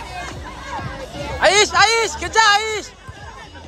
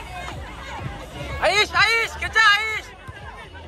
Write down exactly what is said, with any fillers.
عيش عيش كده عيش.